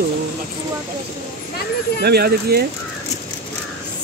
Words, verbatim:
ma'am यहाँ देखिए